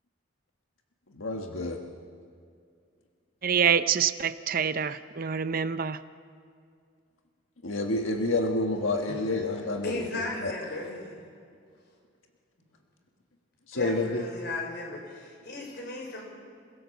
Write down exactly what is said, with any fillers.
Bro's good. eighty-eight's a spectator, not a member. Yeah, if you, if you got a room about eighty-eight, that's not a He's not a member. Say it again. He's not a member. He's to me some